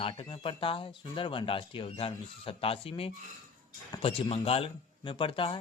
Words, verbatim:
कर्नाटक में पड़ता है। सुंदरवन राष्ट्रीय उद्यान उन्नीस सौ सतासी में पश्चिम बंगाल में पड़ता है।